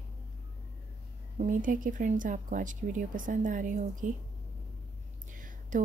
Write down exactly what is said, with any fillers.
उम्मीद है कि फ्रेंड्स आपको आज की वीडियो पसंद आ रही होगी। तो